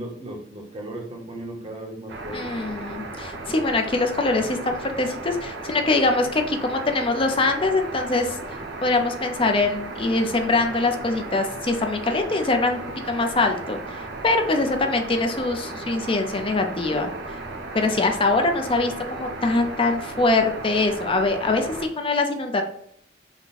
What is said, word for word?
Los, los, los calores están poniendo cada vez más fuertes. Mm, sí, bueno, aquí los calores sí están fuertecitos, sino que digamos que aquí como tenemos los Andes, entonces podríamos pensar en ir sembrando las cositas, si está muy caliente, ir sembrando un poquito más alto, pero pues eso también tiene sus, su incidencia negativa. Pero sí, hasta ahora no se ha visto como tan, tan fuerte eso. A ver, a veces sí con lo de las inundaciones